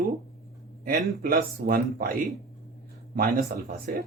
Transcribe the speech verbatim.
to N plus one pi minus alpha से